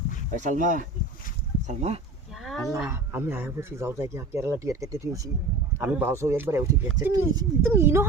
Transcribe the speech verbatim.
Hey, Salma. Salma. Allah, kami ayah pun si jauh saja. Kerala dia kita tu isi. Kami bawa so ekbar euti biasa. Tumi, tumi no.